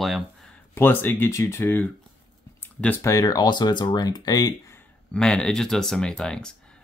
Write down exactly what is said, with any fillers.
play them. Plus, it gets you to Dissipator. Also, it's a rank eight. Man, it just does so many things.